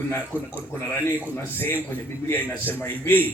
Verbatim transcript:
Kuna kuna kuna nani kuna sehemu kwenye Biblia inasema hivi,